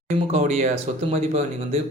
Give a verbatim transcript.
திமுகவுடைய சொத்து மதிப்பை நீங்க வந்து